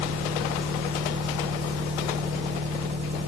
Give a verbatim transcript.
(no speech)